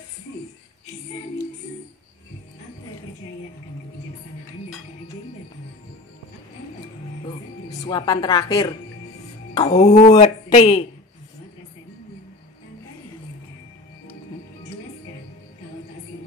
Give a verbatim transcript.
Suapan terakhir. Gede.